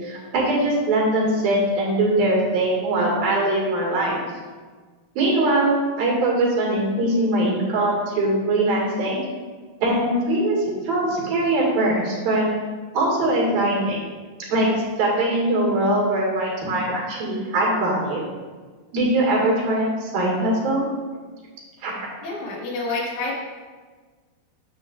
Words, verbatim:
I can just let them sit and do their thing while I live my life. Meanwhile, I focus on increasing my income through freelancing, and freelancing felt scary at first, but also exciting, like stepping into a world where my time actually had value. Did you ever try a side hustle? Yeah, you know, I tried